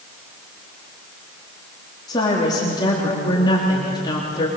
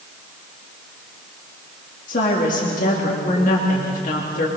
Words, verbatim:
Cyrus and Deborah were nothing if not thorough